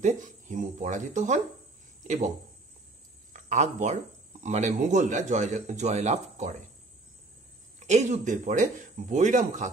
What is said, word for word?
হিমু পরাজিত হন এবং আকবর মানে মুঘলরা জয় জয়লাভ করে। এই যুদ্ধের পরে বৈরাম খাঁ